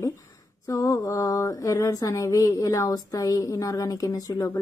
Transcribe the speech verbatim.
so errors అనేవి ఎలా వస్తాయి ఇన్ఆర్గానిక్ కెమిస్ట్రీ లోపల